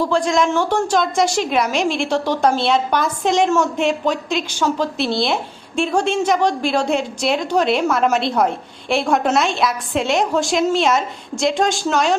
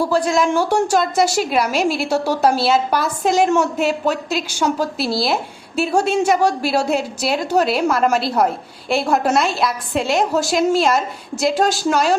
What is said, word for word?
উপজেলার নতুন চরচাষী গ্রামে মৃত তোতা মিয়ার পাঁচ ছেলের মধ্যে পৈতৃক সম্পত্তি নিয়ে দীর্ঘদিন যাবৎ বিরোধের জের ধরে মারামারি হয়। এই ঘটনায় এক ছেলে হোসেন মিয়ার জেঠস নয়ন